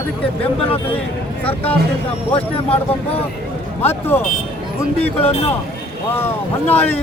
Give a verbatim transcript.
ಅದಕ್ಕೆ ಬೆಂಬಲದಲ್ಲಿ ಸರ್ಕಾರದಿಂದ ಘೋಷಣೆ ಮಾಡಬೇಕು ಮತ್ತು ಗುಂಡಿಗಳನ್ನು ಹೊನ್ನಾಳಿ